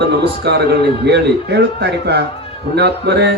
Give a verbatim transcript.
ನಮಸ್ಕಾರಗಳನ್ನ ಹೇಳಿ ಹೇಳುತ್ತಾರಿಪ್ಪ. ಪುಣ್ಯಾತ್ಮರೇ,